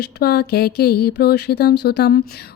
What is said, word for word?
दृष्ट्वा कैकेयी प्रोषितं सुतं